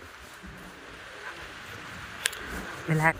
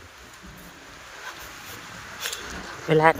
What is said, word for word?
เวลา